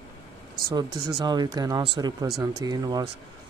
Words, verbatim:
So this is how we can also represent the inverse